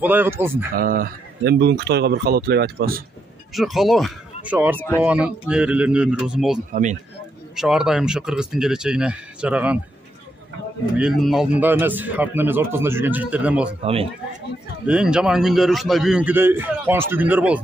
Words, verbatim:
Құдай құт қылсын. Мен бүгінгі тойға бір қалау тілек айтып қойсын. Шы қалау, шы Арзық бабаның немерелерінің өмірі ұзын болсын. Амин. Шы ардайым шы Қырғыздың келешегіне жараған елінің алдында емес, артында емес, ортасында жүрген жігіттерден болсын. Амин. Ең жаман күндері ушындай бүгінгідей қуанышты күндер болсын.